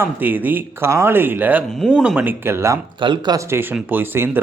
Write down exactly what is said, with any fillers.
தேதி காலையில் மூணு மணிக்கெல்லாம் கல்கா ஸ்டேஷன் போய் சேர்ந்து